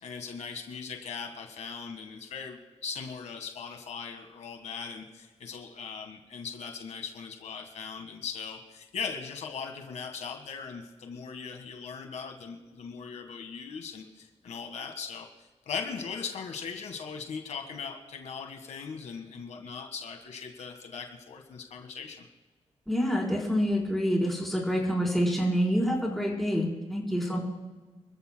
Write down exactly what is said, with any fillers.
and it's a nice music app I found, and it's very similar to Spotify or, or all that, and it's a, um, and so that's a nice one as well I found. And so yeah, there's just a lot of different apps out there, and the more you, you learn about it, the, the more you're able to use and, and all that. So, but I've enjoyed this conversation. It's always neat talking about technology things and, and whatnot. So I appreciate the, the back and forth in this conversation. Yeah, definitely agree. This was a great conversation, and you have a great day. Thank you so